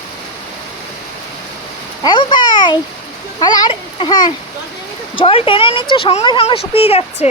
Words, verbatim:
হ্যাঁ ভাই, আর হ্যাঁ জল টেনে নিচ্ছে, সঙ্গে সঙ্গে শুকিয়ে যাচ্ছে।